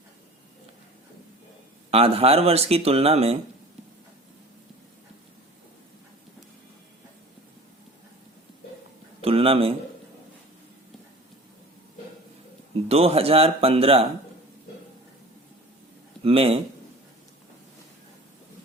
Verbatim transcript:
आधार वर्ष की तुलना में तुलना में दो हज़ार पंद्रह में